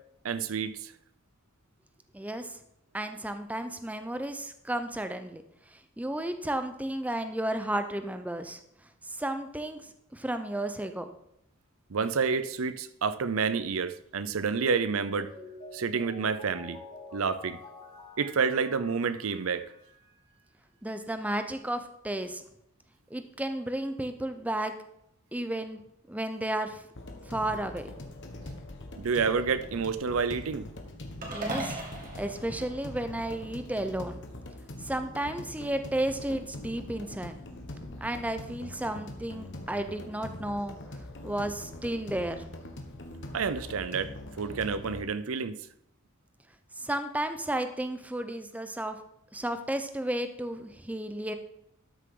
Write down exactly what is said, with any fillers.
and sweets. Yes, and sometimes memories come suddenly. You eat something and your heart remembers some things from years ago. Once I ate sweets after many years, and suddenly I remembered sitting with my family, laughing. It felt like the moment came back. That's the magic of taste. It can bring people back even when they are far away. Do you ever get emotional while eating? Yes, especially when I eat alone. Sometimes a taste hits deep inside, and I feel something I did not know was still there. I understand that food can open hidden feelings. Sometimes I think food is the soft, softest way to heal it.